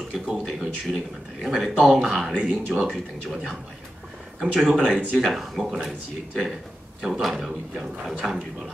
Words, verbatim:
嘅高地去處理嘅問題，因為你當下你已經做一個決定，做一啲行為。咁最好嘅例子就係藍屋嘅例子，即係即係好多人有有有參與過藍